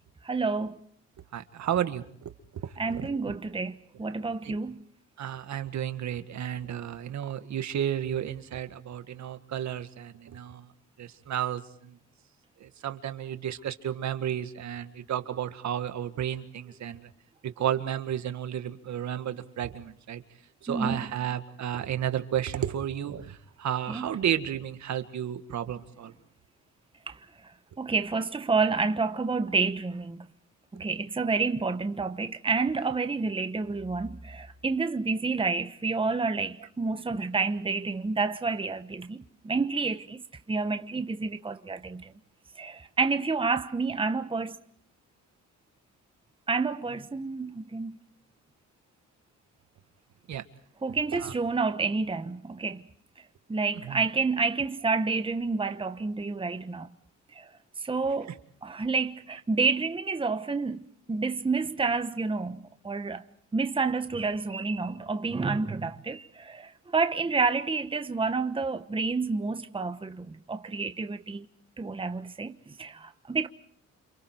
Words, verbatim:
Hello, Hi, how are you? I'm doing good today. What about you? Uh, I'm doing great, and uh, you know, you share your insight about you know colors and you know the smells, and sometimes you discuss your memories and you talk about how our brain thinks and recall memories and only rem- remember the fragments, right? So I Mm-hmm. have uh, another question for you. Uh, Okay. how daydreaming help you problem solve? Okay, first of all, I'll talk about daydreaming. Okay, it's a very important topic and a very relatable one. In this busy life, we all are like most of the time daydreaming. That's why we are busy. Mentally, at least, we are mentally busy because we are daydreaming. And if you ask me, I'm a person. I'm a person who can Yeah. who can just Uh, zone out anytime. Okay, like I mhm. can I can start daydreaming while talking to you right now. So, like, daydreaming is often dismissed as, you know, or misunderstood as zoning out or being unproductive. But in reality, it is one of the brain's most powerful tool or creativity tool, I would say.